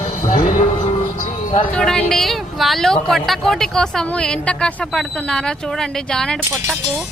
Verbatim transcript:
చూడండి వాళ్ళు పొట్టకోటి కోసము ఎంత కష్టపడుతున్నారో చూడండి. జానెడు పొట్టకు